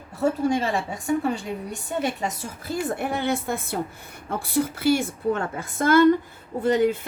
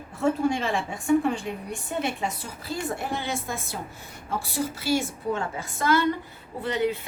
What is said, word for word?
retourner vers la personne, comme je l'ai vu ici, avec la surprise et la gestation. Donc, surprise pour la personne, où vous allez lui faire